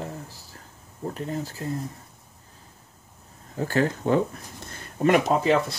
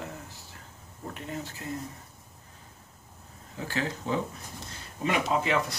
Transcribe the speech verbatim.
fourteen ounce can. Okay, well, I'm gonna pop you off a